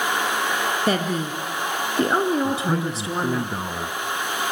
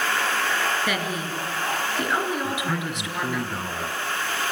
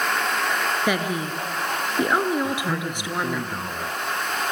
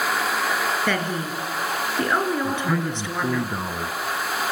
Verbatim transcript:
said he. "The only alternative to our